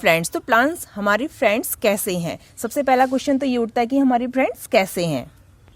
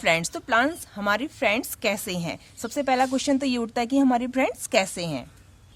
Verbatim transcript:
Friends. तो plants हमारे friends कैसे हैं? सबसे पहला क्वेश्चन तो ये उठता है कि हमारे फ्रेंड्स कैसे हैं।